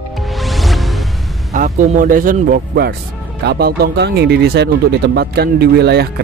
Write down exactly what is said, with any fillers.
Accommodation Work Barge, kapal tongkang yang didesain untuk ditempatkan di wilayah